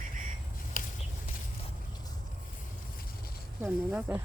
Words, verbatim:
ตอนนี้เราก็